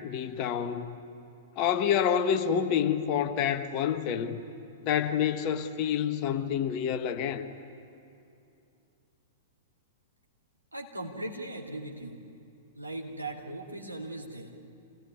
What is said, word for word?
deep down. Uh, we are always hoping for that one film that makes us feel something real again. I completely agree with you. Like that hope is always there.